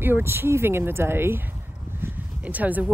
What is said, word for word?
you're achieving in the day in terms of